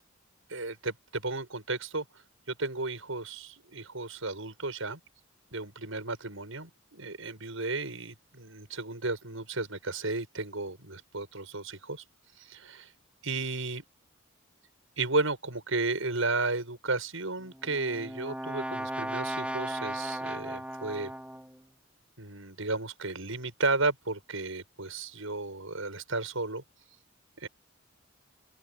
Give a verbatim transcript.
Eh, te te pongo en contexto, yo tengo hijos hijos adultos ya, de un primer matrimonio, eh, enviudé y, mm, segundas nupcias me casé y tengo después otros dos hijos. Y y bueno, como que la educación que yo tuve con mis primeros hijos es, eh, fue, mm, digamos que limitada porque, pues, yo al estar solo